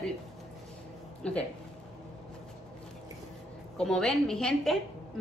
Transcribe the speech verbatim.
Ok. Como ven, mi gente,